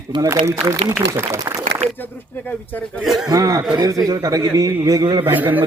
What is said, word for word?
तुम्हाला काय विचारायचं विचारू शकता. करिअरच्या दृष्टीने काय विचार? हां, करिअरचा विचार करा की मी वेगवेगळ्या बँकांमध्ये